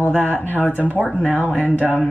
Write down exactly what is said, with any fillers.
all that and how it's important now, and um,